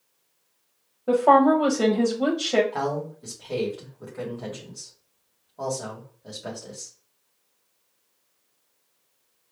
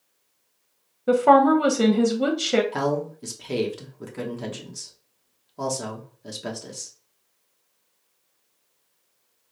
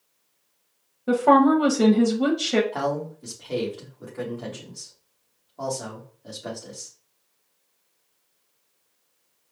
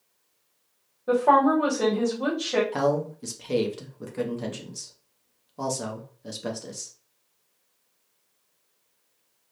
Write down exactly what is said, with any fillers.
The farmer was in his woodshed. Hell is paved with good intentions. Also, asbestos.